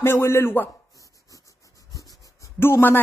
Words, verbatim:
me weleluwa. Do man